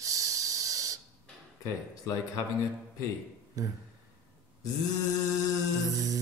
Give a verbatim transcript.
Okay, it's like having a pee. Yeah. Zzz.